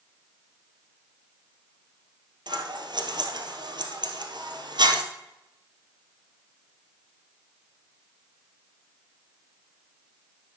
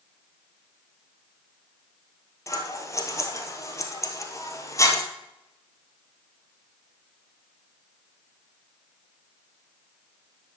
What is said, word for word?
(no speech)